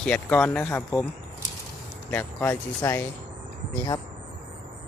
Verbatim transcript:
เขียดก่อนนะครับผมแล้วค่อยสิใส่นี่ครับ